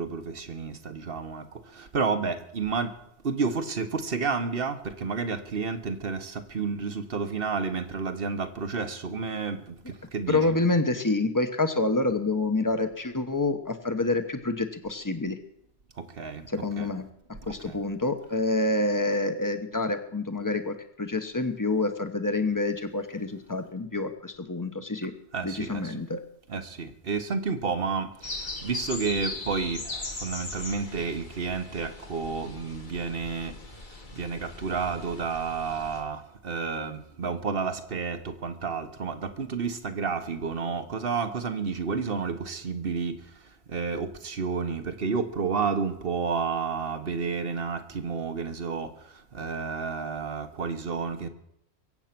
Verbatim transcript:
professionista, diciamo, ecco. Però vabbè, immagino... Oddio, forse, forse cambia, perché magari al cliente interessa più il risultato finale, mentre all'azienda al processo, come... Che, che dici? Probabilmente sì, in quel caso allora dobbiamo mirare più a far vedere più progetti possibili, Ok, secondo ok, me, a questo ok. punto, e evitare appunto magari qualche processo in più e far vedere invece qualche risultato in più a questo punto. Sì, sì, Eh sì, eh sì, decisamente. eh sì. E senti un po', ma visto che poi fondamentalmente il cliente, ecco, mh, viene, viene catturato da, eh, beh, un po' dall'aspetto o quant'altro, ma dal punto di vista grafico, no? Cosa, cosa mi dici? Quali sono le possibili eh, opzioni? Perché io ho provato un po' a vedere un attimo, che ne so, eh, quali sono, che